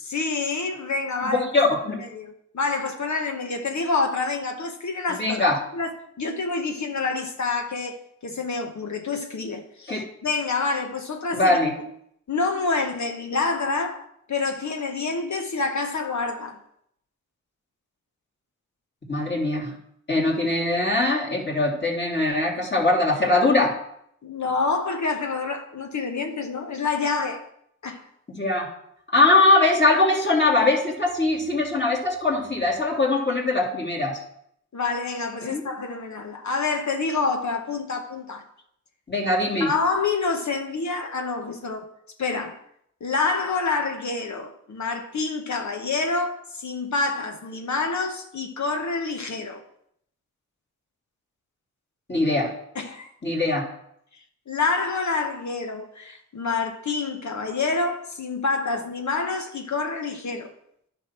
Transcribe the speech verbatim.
Sí, venga, vale. Voy yo. Vale, pues ponla en el medio. Te digo otra, venga, tú escribe las cosas. Yo te voy diciendo la lista que, que se me ocurre, tú escribe. ¿Qué? Venga, vale, pues otra. Vale. No muerde ni ladra, pero tiene dientes y la casa guarda. Madre mía. Eh, no tiene... Eh, pero tiene la casa guarda. ¿La cerradura? No, porque la cerradura no tiene dientes, ¿no? Es la llave. Ya. Ah, ¿ves? Algo me sonaba, ¿ves? Esta sí, sí me sonaba, esta es conocida, esa la podemos poner de las primeras. Vale, venga, pues ¿sí? Está fenomenal. A ver, te digo otra, apunta, apunta. Venga, dime. Naomi nos envía... Ah, no, esto no. Espera. Largo larguero, Martín caballero, sin patas ni manos y corre ligero. Ni idea, ni idea. Largo larguero, Martín caballero, sin patas ni manos y corre ligero.